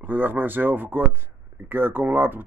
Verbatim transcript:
Goedendag mensen, heel veel kort. Ik uh, kom later op